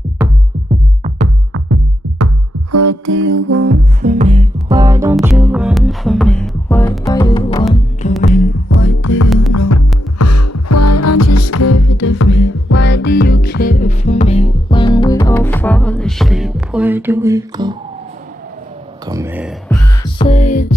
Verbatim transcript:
What do you want from me? Why don't you run from me? What are you wondering? What do you know? Why aren't you scared of me? Why do you care for me? When we all fall asleep, where do we go? Come here. Say it.